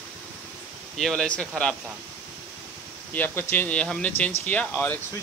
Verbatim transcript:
ये वाला इसका ख़राब था, ये आपको चेंज ये हमने चेंज किया और एक स्विच